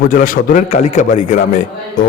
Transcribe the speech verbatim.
উপজেলা সদরের কালিকাবাড়ি গ্রামে।